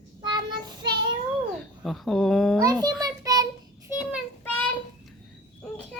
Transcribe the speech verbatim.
ปลามาเซลโอ้โหที่มันเป็นที่มันเป็น